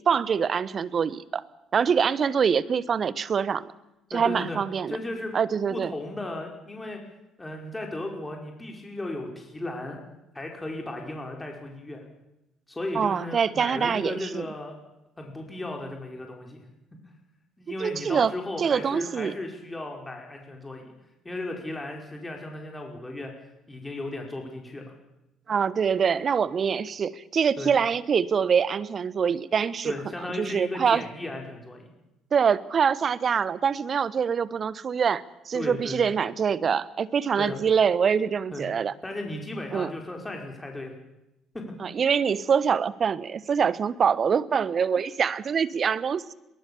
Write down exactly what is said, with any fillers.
放这个安全座椅的，然后这个安全座椅也可以放在车上的，就还蛮方便的。这就是哎，对对对，不同的，因为嗯、呃，你在德国你必须要有提篮，才可以把婴儿带出医院，所以就哦，是在加拿买了一个这大也是。个很不必要的这么一个东西，因为你这这到之个这个后还东西，是还是需要买安全座椅，因为这个提篮实际上像它现在五个月已经有点坐不进去了。啊，对对对，那我们也是，这个提篮对也可以作为安全座椅，但是对，可能就相当于是一个是快要简易安全座椅。对快要下架了，但是没有这个又不能出院，所以说必须得对对买这个，哎，非常的鸡是的，肋，我也是这么觉对，得的。但是你基本上就嗯。算算是猜对了。啊，因为你缩小了范围，缩小成宝宝的范围，我一想就那几样东西，